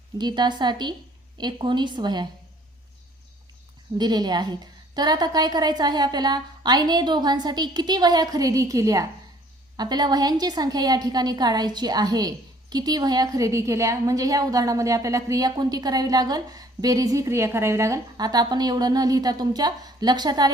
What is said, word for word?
गीतासाठी एकोणीस वह्या दिलेल्या आहेत. तर आता काय करायचं आहे आपल्याला, आईने दोघांसाठी किती वह्या खरेदी केल्या, आपल्याला वह्यांची संख्या या ठिकाणी काढायची आहे. किती वह्या खरेदी केल्या म्हणजे ह्या उदाहरणामध्ये आपल्याला क्रिया कोणती करावी लागेल, बेरीज ही क्रिया करावी लागेल. आता आपण एवढं न लिहिता तुमच्या लक्षात आले